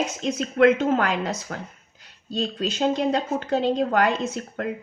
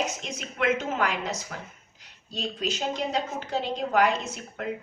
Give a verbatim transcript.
x is equal to minus one, ये equation के अंदर पुट करेंगे y इज इक्वल